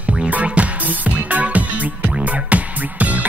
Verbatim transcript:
(no speech)